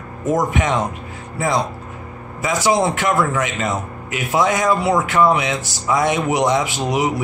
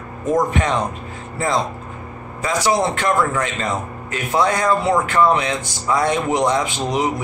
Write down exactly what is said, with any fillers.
or pound. Now, that's all I'm covering right now. If I have more comments, I will absolutely